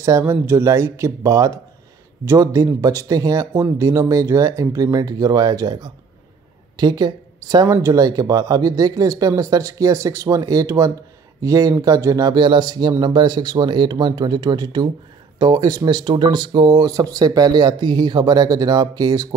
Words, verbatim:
सात जुलाई के बाद जो दिन बचते हैं उन दिनों में जो है इम्प्लीमेंट करवाया जाएगा। ठीक है, सात जुलाई के बाद। अब ये देख लें, इस पर हमने सर्च किया सिक्स वन एट वन, ये इनका जनाब आला सी एम नंबर है six one eight one twenty twenty two. तो इसमें स्टूडेंट्स को सबसे पहले आती ही खबर है कि जनाब के इसको